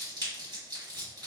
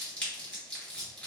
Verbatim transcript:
(no speech)